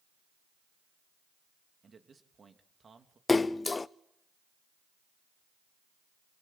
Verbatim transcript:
And at this point, Tom